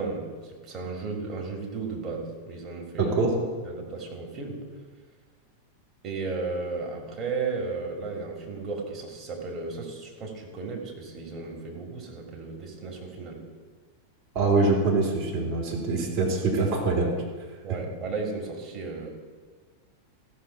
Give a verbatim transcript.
C'est un jeu, un jeu vidéo de base. Ils ont fait une adaptation au film. Et euh, après, euh, là, il y a un film gore qui est sorti, s'appelle, ça je pense que tu le connais, parce qu'ils ont fait beaucoup, ça s'appelle Destination Finale. Ah oui, je connais ce film, c'était c'était un truc incroyable. Ouais, bah là, ils ont sorti euh,